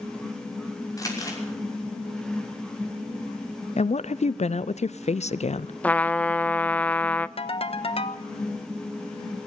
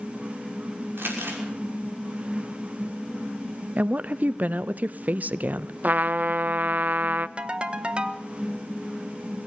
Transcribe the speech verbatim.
And what have you been at with your face again?